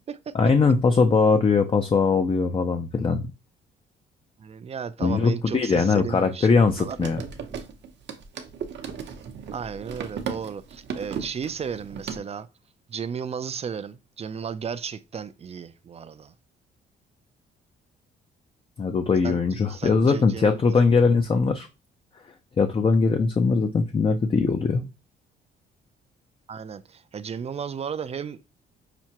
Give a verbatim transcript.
Aynen paso bağırıyor, paso ağlıyor falan filan. Yani ya tamam, en Oyunculuk bu çok değil yani abi. seslenilmiş Karakteri işte falan. yansıtmıyor. Aynen öyle, doğru. Ee, şeyi severim mesela. Cem Yılmaz'ı severim. Cem Yılmaz gerçekten iyi bu arada. Evet o da iyi Sen oyuncu. Ya mesela Ce- zaten Cem tiyatrodan gelen insanlar, tiyatrodan gelen insanlar zaten filmlerde de iyi oluyor. aynen. Ya Cem Yılmaz bu arada hem